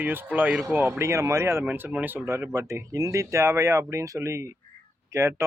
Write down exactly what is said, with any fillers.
யூஸ்ஃபுல்லாக இருக்கும் அப்படிங்கிற மாதிரி அதை மென்ஷன் பண்ணி சொல்கிறாரு. பட் ஹிந்தி தேவையா அப்படின்னு சொல்லி கேட்டோம்